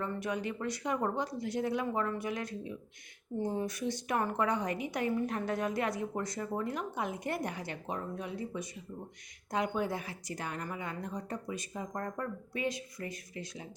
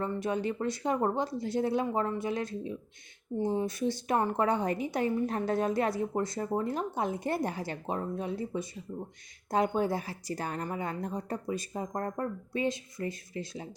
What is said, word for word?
গরম জল দিয়ে পরিষ্কার করবো, ভেসে দেখলাম গরম জলের সুইচটা অন করা হয়নি, তাই এমনি ঠান্ডা জল দিয়ে আজকে পরিষ্কার করে নিলাম। কালকে দেখা যাক গরম জল দিয়ে পরিষ্কার করবো, তারপরে দেখাচ্ছি। দাঁড়ান, আমার রান্নাঘরটা পরিষ্কার করার পর বেশ ফ্রেশ ফ্রেশ লাগছে।